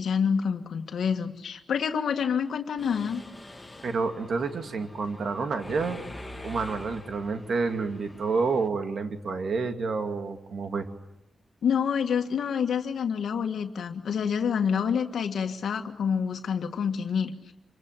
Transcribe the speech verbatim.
Ella nunca me contó eso, porque como ella no me cuenta nada, Pero entonces ellos se encontraron allá, o Manuela literalmente lo invitó, o él la invitó a ella, o cómo fue. no, ellos, no, ella se ganó la boleta, o sea, ella se ganó la boleta y ya estaba como buscando con quién ir.